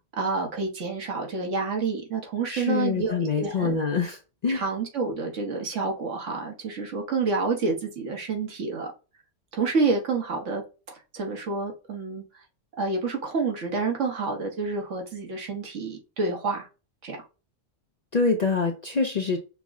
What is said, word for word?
啊，可以减少这个压力。那同时呢，也是的，有一没些很错呢。长久的这个效果哈，就是说更了解自己的身体了。同时也更好地怎么说，嗯，呃，也不是控制，但是更好地就是和自己的身体对话，这样。对的，确实是